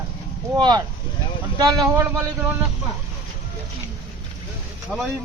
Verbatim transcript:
ઓર અડધા ને હોડ મળી ગયો નકમાં. હલો